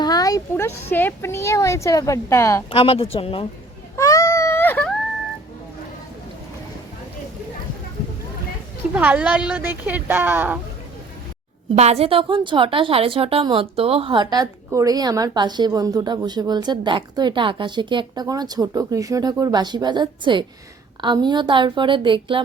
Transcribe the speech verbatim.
ভাই পুরো শেপ নিয়ে হয়েছে ব্যাপারটা আমাদের জন্য। কি ভালো লাগলো দেখে এটা। বাজে তখন ছটা সাড়ে ছটা মতো। হঠাৎ করেই আমার পাশে বন্ধুটা বসে বলছে, দেখ তো এটা আকাশে কি একটা কোনো ছোট কৃষ্ণ ঠাকুর বাঁশি বাজাচ্ছে। আমিও তারপরে দেখলাম